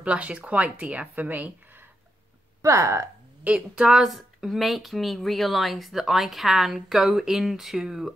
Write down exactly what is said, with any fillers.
blush is quite dear for me, but it does make me realise that I can go into